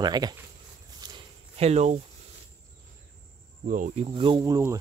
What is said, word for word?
nãy kìa. Hello. Rồi im gu luôn rồi.